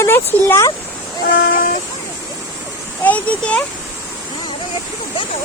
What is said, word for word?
এনেছিলাম এইদিকে